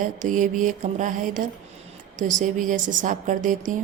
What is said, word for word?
तो ये भी एक कमरा है इधर, तो इसे भी जैसे साफ कर देती हूँ।